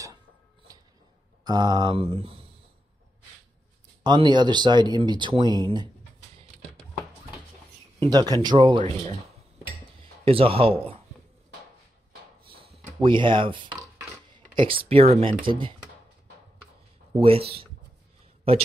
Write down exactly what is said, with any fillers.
um, on the other side in between the controller here is a hole. We have experimented with